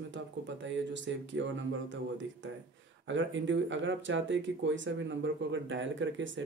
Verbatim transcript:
में तो आपको पता ही है जो सेव किया हुआ नंबर होता है वो दिखता है। अगर इंडिविजुअल अगर आप चाहते हैं कि कोई सा भी नंबर को अगर डायल करके सेट